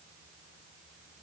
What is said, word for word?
(no speech)